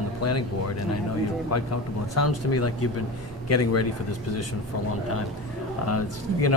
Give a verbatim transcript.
on the planning board, and I know you're quite comfortable. It sounds to me like you've been getting ready for this position for a long time. Uh, it's, you know.